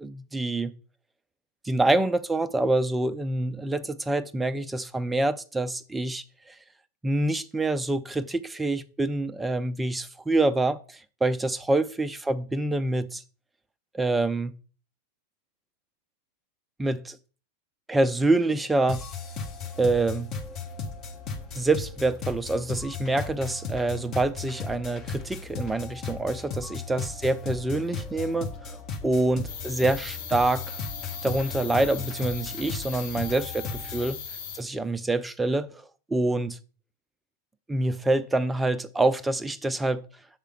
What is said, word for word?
die die Neigung dazu hatte, aber so in letzter Zeit merke ich das vermehrt, dass ich nicht mehr so kritikfähig bin, ähm, wie ich's früher war, weil ich das häufig verbinde mit, ähm mit persönlicher, ähm, Selbstwertverlust. Also, dass ich merke, dass, äh, sobald sich eine Kritik in meine Richtung äußert, dass ich das sehr persönlich nehme und sehr stark darunter leide, beziehungsweise nicht ich, sondern mein Selbstwertgefühl, das ich an mich selbst stelle. Und mir fällt dann halt auf, dass ich deshalb